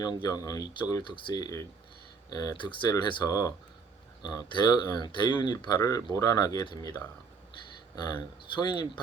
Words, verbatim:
환경 이쪽을 득세 에, 득세를 해서 어, 대, 어, 대윤일파를 몰아나게 됩니다. 어, 소인일파